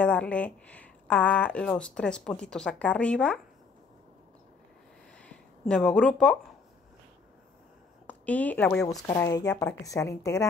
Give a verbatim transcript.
Voy a darle a los tres puntitos acá arriba. Nuevo grupo. Y la voy a buscar a ella para que sea la integrante.